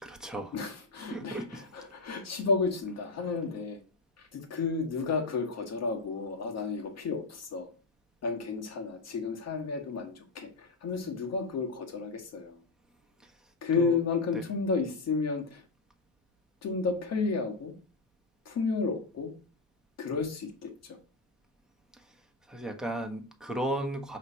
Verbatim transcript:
그렇죠. 십억을 준다 하는데 그 누가 그걸 거절하고 아 나는 이거 필요 없어, 난 괜찮아, 지금 삶에도 만족해 하면서 누가 그걸 거절하겠어요. 그만큼 네. 좀 더 있으면 좀 더 편리하고 풍요롭고 그럴 수 있겠죠. 사실 약간 그런 과,